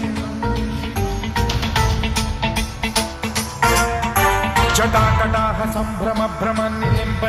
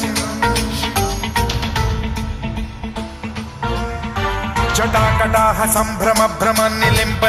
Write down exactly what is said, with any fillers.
జటాకటా సంభ్రమ భ్రమ నిలింప